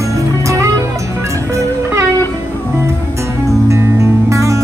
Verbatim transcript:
(no speech)